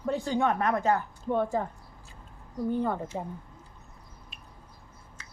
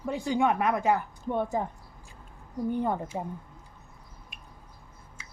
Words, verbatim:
ไม่ได้ซื้อหยอดมาป่ะจ้าบ่จ้ามันมีหยอดประจำ